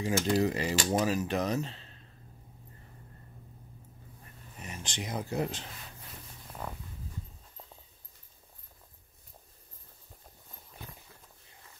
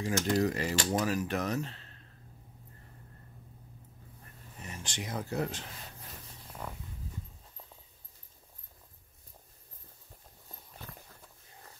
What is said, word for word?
We're going to do a one and done and see how it goes.